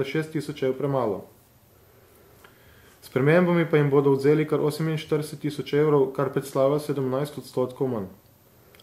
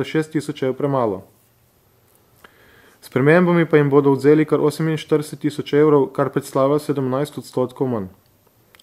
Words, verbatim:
šest tisoč evrov premalo. S spremembami pa jim bodo vzeli kar oseminštirideset tisoč evrov, kar predstavlja sedemnajst odstotkov manj.